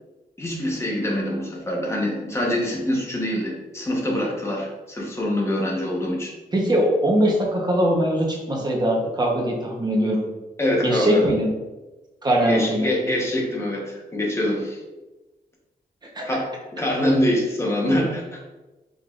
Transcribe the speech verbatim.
Hiç liseye gidemedim bu sefer de. Hani sadece disiplin suçu değildi. Sınıfta bıraktılar. Sırf sorunlu bir öğrenci olduğum için. Peki o on beş dakika kala o mevzu çıkmasaydı artık kavga diye tahmin ediyorum. Evet Geçecek kavga. miydin? Geç, Karnelenmeyi. ge- geçecektim evet. Geçiyordum. Ha, karnım değişti son anda.